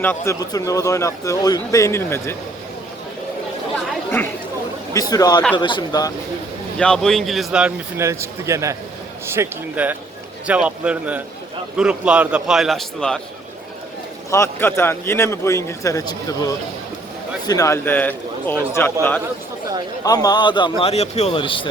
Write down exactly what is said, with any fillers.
Oynattığı, bu turnuvada oynattığı oyun beğenilmedi. Bir sürü arkadaşım da ya bu İngilizler mi finale çıktı gene şeklinde cevaplarını gruplarda paylaştılar. Hakikaten yine mi bu İngiltere çıktı bu finalde olacaklar? Ama adamlar yapıyorlar işte.